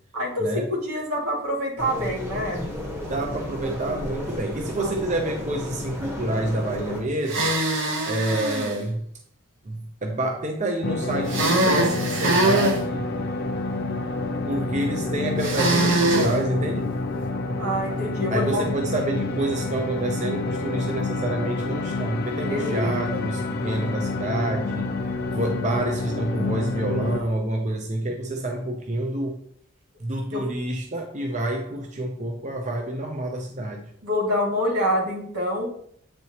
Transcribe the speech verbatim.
Ah, então né? cinco dias dá para aproveitar bem, né? Dá para aproveitar muito bem. E se você quiser ver coisas assim, culturais da Bahia mesmo, é, é, tenta ir no site do porque eles têm aquelas coisas culturais, entende? Ah, entendi. Aí você pode saber de coisas que estão acontecendo que os turistas necessariamente não estão. Porque tem os teatros pequenos da cidade, bares que estão com voz e violão, alguma coisa assim, que aí você sai um pouquinho do, do turista e vai curtir um pouco a vibe normal da cidade. Vou dar uma olhada então.